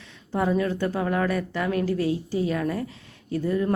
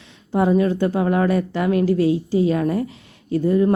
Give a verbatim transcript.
പറഞ്ഞു കൊടുത്തപ്പോൾ അവൾ അവിടെ എത്താൻ വേണ്ടി വെയിറ്റ് ചെയ്യാണ്. ഇതൊരു